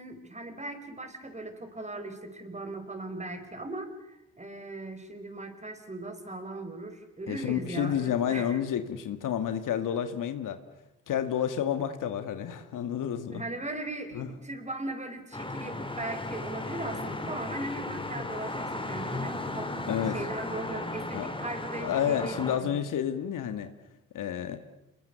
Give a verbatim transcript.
Hani belki başka böyle tokalarla işte türbanla falan belki ama e, şimdi Mike Tyson da sağlam vurur. Ya şimdi bir şey ya. diyeceğim, aynen onu diyecektim şimdi. Tamam hadi kel dolaşmayın da kel dolaşamamak da var hani. Anladınız mı? Hani böyle bir türbanla böyle şekil yapıp belki olabilir aslında ama önemli olan kel dolaşması. Evet. Şeyden böyle estetik kaygıda. Aynen şimdi az önce şey dedin ya hani e,